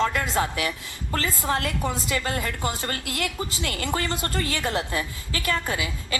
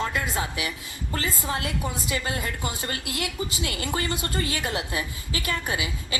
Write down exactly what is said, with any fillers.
Orders आते हैं, police वाले कांस्टेबल, हेड कांस्टेबल, ये कुछ नहीं, इनको ये मैं सोचो ये गलत है, ये क्या करें।